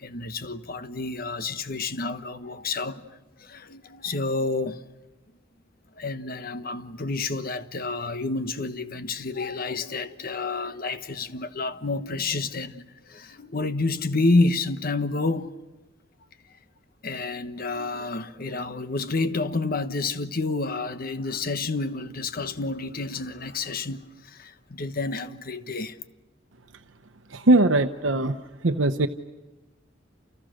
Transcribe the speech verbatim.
and it's all part of the uh, situation how it all works out. So, and, and I'm, I'm pretty sure that uh, humans will eventually realize that uh, life is a lot more precious than what it used to be some time ago. And uh, you know, it was great talking about this with you. Uh, in this session, we will discuss more details in the next session. Until then, have a great day. Yeah, right. Uh, it was very